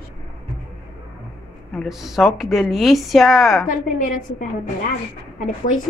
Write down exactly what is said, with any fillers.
Olha só que delícia! Ficando primeiro assim pra remodelada, pra depois